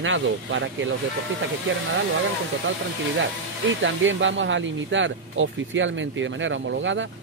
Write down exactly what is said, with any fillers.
para que los deportistas que quieran nadar lo hagan con total tranquilidad. Y también vamos a limitar oficialmente y de manera homologada